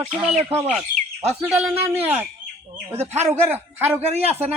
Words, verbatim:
হসপিটালের খবর হসপিটালে না নিয়ে ওই যে ফারুকের ফারুকের ই আছে না